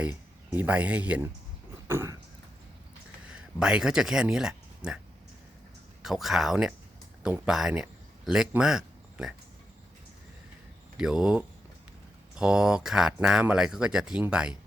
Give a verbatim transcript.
มีใบให้เห็น ใบเขาจะแค่นี้แหละนะขาวๆเนี่ยตรงปลายเนี่ยเล็กมากนะเดี๋ยวพอขาดน้ำอะไรเขาก็จะทิ้งใบ